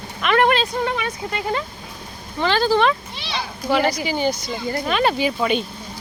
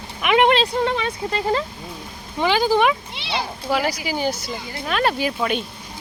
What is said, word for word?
আমরা এখন এসেছিলাম না গণেশ কোথায় এখানে মনে আছে তোমার? গণেশকে নিয়ে এসেছিলাম না না বিয়ের পরেই